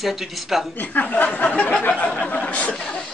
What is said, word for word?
Cette disparue.